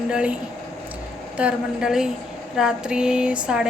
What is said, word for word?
मंडळी तर मंडळी रात्री साडे